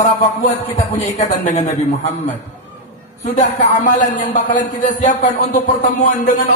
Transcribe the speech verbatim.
Berapa kuat kita punya ikatan dengan Nabi Muhammad? Sudahkah amalan yang bakalan kita siapkan untuk pertemuan dengan